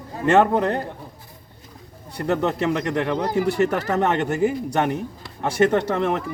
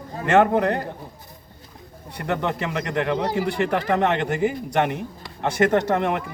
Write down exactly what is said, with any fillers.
নেওয়ার পরে সেটা ক্যামেরাকে দেখাবো, কিন্তু সেই তাসটা আমি আগে থেকেই জানি, আর সেই তাসটা আমি আমার